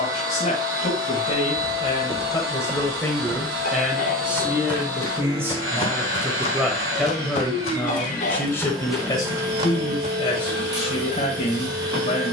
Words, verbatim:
Snape took the tape and cut his little finger and smeared the queen's mouth with the blood, telling her now she should be as pleased as she had been when